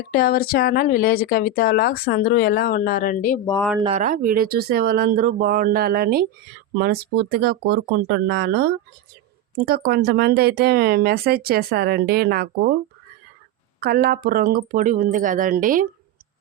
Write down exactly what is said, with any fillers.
To our channel village Kavitha vlogs. అందరూ ఎలా ఉన్నారండి? బాగున్నారా? వీడియో చూసే వాళ్ళందరూ బాగుండాలని మనస్ఫూర్తిగా కోరుకుంటున్నాను. ఇంకా కొంతమంది అయితే మెసేజ్ చేశారండి నాకు. కల్లాపు రంగు పొడి ఉంది కదండి,